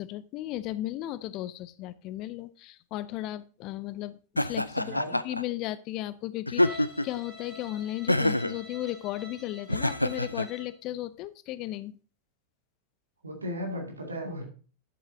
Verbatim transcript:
जरूरत नहीं है, जब मिलना हो तो दोस्तों से जाके मिल लो। और थोड़ा अ, मतलब फ्लेक्सिबिलिटी भी मिल जाती है आपको, क्योंकि क्या होता है कि ऑनलाइन जो क्लासेस होती है वो रिकॉर्ड भी कर लेते हैं ना। आपके में रिकॉर्डेड लेक्चर्स होते हैं उसके कि नहीं? होते हैं बट पता है वो